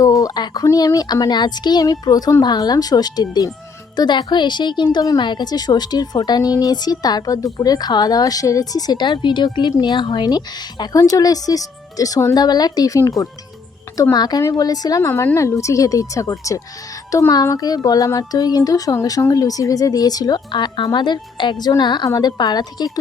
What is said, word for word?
তো এখনই আমি মানে আজকেই আমি প্রথম ভাঙলাম ষষ্ঠীর দিন। তো দেখো এসেই কিন্তু আমি মায়ের কাছে ষষ্ঠীর ফোঁটা নিয়ে নিয়েছি। তারপর দুপুরে খাওয়া দাওয়া সেরেছি, সেটার ভিডিও ক্লিপ নেওয়া হয়নি। এখন চলে এসেছি সন্ধ্যাবেলা টিফিন করতে। তো মাকে আমি বলেছিলাম আমার না লুচি খেতে ইচ্ছা করছে, তো মা আমাকে বলা মাত্রই কিন্তু সঙ্গে সঙ্গে লুচি ভেজে দিয়েছিল। আর আমাদের একজনা আমাদের পাড়া থেকে একটু